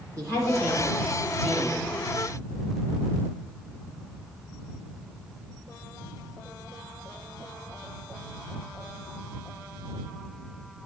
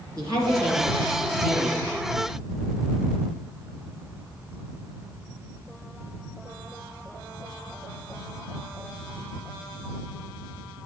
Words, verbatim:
He has his way. Maybe.